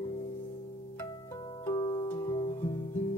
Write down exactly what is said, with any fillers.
(no speech)